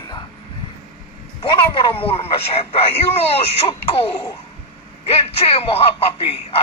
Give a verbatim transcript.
বড় বড় মৌলানা সাহেবরা ইউনূস সুৎকুর এর চেয়ে মহাপাপী